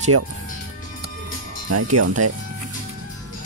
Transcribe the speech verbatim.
triệu. Đấy, kiểu như thế.